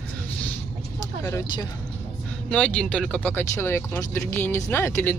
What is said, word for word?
Короче, ну один только пока человек, может, другие не знают или